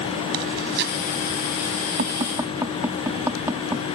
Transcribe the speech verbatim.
(no speech)